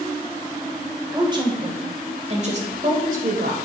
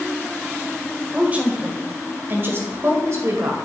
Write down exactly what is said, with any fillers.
I'll jump in and just pull this wig off.